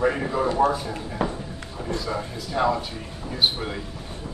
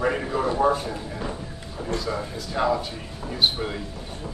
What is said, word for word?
ready to go to work and, and put his, uh, his talent to use for the